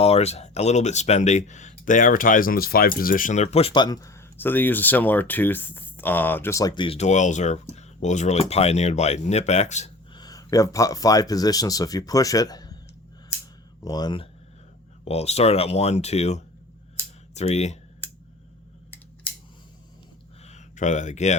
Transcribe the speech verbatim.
dollars, a little bit spendy. They advertise them as five position. They're push button, so they use a similar tooth, uh, just like these Doyles are what was really pioneered by Knipex. We have five positions, so if you push it, one, well, it started at one, two, three. Try that again.